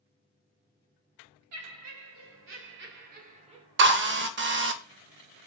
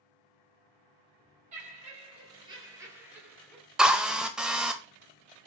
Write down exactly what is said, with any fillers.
(no speech)